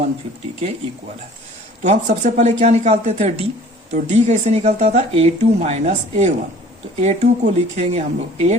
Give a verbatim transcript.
One fifty के equal है। तो हम सबसे पहले क्या निकालते थे, डी। तो डी कैसे निकलता था, ए टू माइनस ए वन। तो ए टू को लिखेंगे हम लोग एट